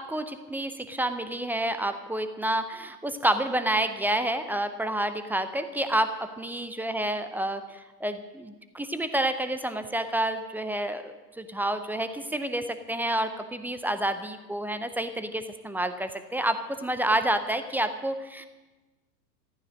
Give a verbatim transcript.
आपको जितनी शिक्षा मिली है, आपको इतना उस काबिल बनाया गया है अ, पढ़ा-लिखा कर कि आप अपनी जो है अ अ, किसी भी तरह का जो समस्या का जो है सुझाव जो है किससे भी ले सकते हैं और कभी भी इस आज़ादी को है ना सही तरीके से इस्तेमाल कर सकते हैं। आपको समझ आ जाता है कि आपको